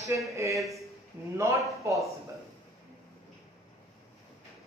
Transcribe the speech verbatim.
is not possible.